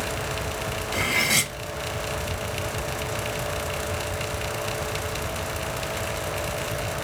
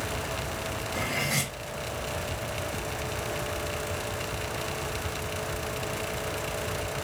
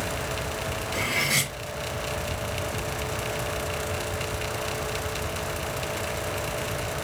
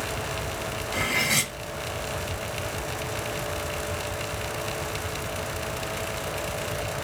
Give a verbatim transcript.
(no speech)